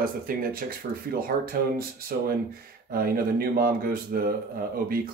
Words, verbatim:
That's the thing that checks for fetal heart tones. So when uh, you know the new mom goes to the uh, O B